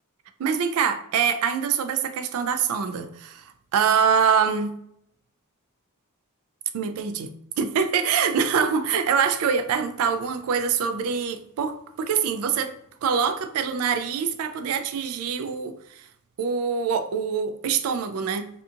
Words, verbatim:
Mas vem cá, é, ainda sobre essa questão da sonda. Ahn, me perdi. Não, eu acho que eu ia perguntar alguma coisa sobre. por- porque assim, você coloca pelo nariz para poder atingir o, o, o estômago, né?